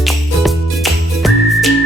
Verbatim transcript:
(no speech)